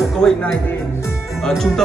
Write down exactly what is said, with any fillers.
Cô Hình này thì uh, trung tâm